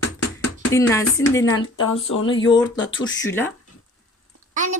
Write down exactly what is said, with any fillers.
Dinlensin. Dinlendikten sonra yoğurtla, turşuyla. Anne